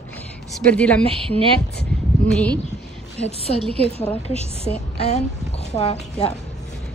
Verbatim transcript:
سبردي لا محناتني في هاد الصهد اللي كاين في مراكش. سي انكرويابل.